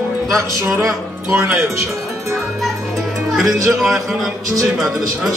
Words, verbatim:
da sonra toyuna yarışar. Birinci Ayxanın kiçik məclisinə